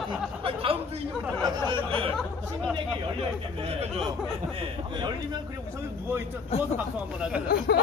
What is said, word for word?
아니, 다음 주 이후로 시민에게 열려있기 때문에 네, 네. 열리면 그냥 우선 누워있죠. 누워서 방송 한번 하죠.